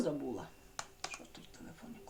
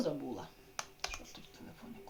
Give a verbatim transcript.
Забула. Що ж тут в телефоні?